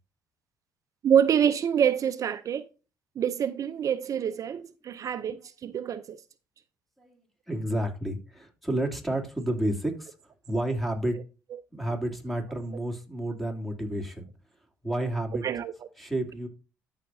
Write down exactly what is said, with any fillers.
Motivation gets you started, discipline gets you results, and habits keep you consistent. Exactly. So let's start with the basics. Why habit habits matter most more than motivation. Why habits shape you